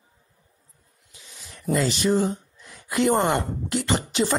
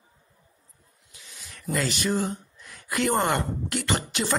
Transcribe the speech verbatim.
Ngày xưa, khi khoa học kỹ thuật chưa phát